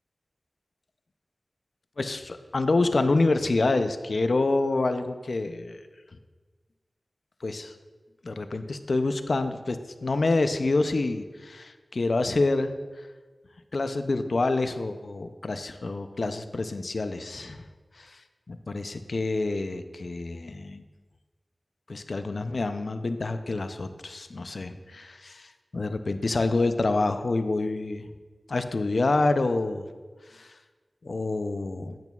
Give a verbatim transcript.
Pues ando buscando universidades, quiero algo que, pues, de repente estoy buscando, pues no me decido si quiero hacer clases virtuales o, o clas- o clases presenciales. Me parece que, que, pues que algunas me dan más ventaja que las otras, no sé. De repente salgo del trabajo y voy a estudiar o, o,